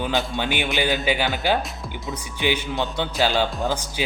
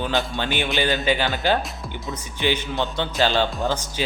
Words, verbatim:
నువ్వు నాకు మనీ ఇవ్వలేదంటే కనుక ఇప్పుడు సిచ్యువేషన్ మొత్తం చాలా వరస్ట్